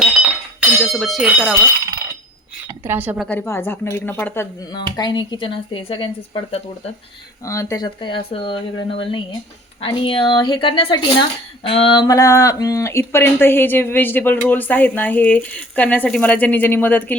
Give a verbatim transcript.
मस्त तुमच्यासोबत शेअर करावं. तर अशा प्रकारे पहा झाकणं विकणं पडतात, काही नाही किचन असते सगळ्यांचंच पडतात उडतात, त्याच्यात काही असं वेगळं नवल नाही आहे. आणि हे करण्यासाठी ना मला इथपर्यंत हे जे व्हेजिटेबल रोल्स आहेत ना हे करण्यासाठी मला ज्यांनी ज्यांनी मदत केली